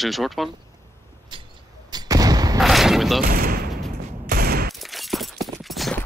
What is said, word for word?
Short one. Window.